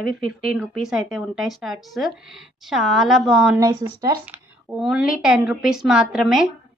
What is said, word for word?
ఇవి fifteen rupees అయితే ఉంటాయి స్టడ్స్. చాలా బాగున్నాయి సిస్టర్స్. ఓన్లీ టెన్ రూపీస్ మాత్రమే.